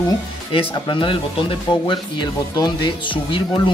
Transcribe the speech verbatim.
es aplanar el botón de power y el botón de subir volumen